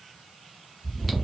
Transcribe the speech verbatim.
(no speech)